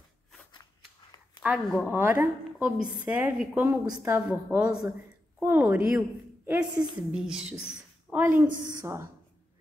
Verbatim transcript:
Agora, observe como Gustavo Rosa coloriu esses bichos. Olhem só.